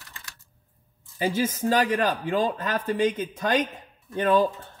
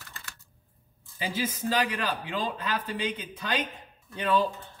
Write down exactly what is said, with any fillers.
and just snug it up. You don't have to make it tight, you know.